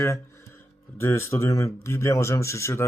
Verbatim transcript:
gdy studiujemy Biblię, możemy przeczytać